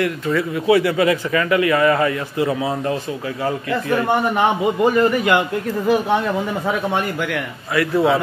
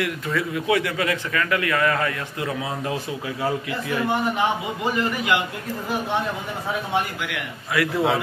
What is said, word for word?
ਵੇਖੋ ਇਸ ਦਿਨ ਪਹਿਲਾਂ ਇੱਕ ਸਕੈਂਡਲ ਹੀ ਆਇਆ ਹੈ ਅਸਦੁਰ ਰਹਿਮਾਨ ਦਾ ਉਸ ਕੋਈ ਗੱਲ ਕੀਤੀ ਹੈ ਅਸਦੁਰ ਰਹਿਮਾਨ ਦਾ ਨਾਮ ਬੋਲ ਰਹੇ ਹੋ ਤੇ ਜਾਂ ਕੋਈ ਕਿਸੇ ਤੋਂ ਕਾਮਯਾਬ ਬੰਦੇ ਮੈਂ ਸਾਰੇ ਕਮਾਲੀ ਭਰਿਆ ਹੈ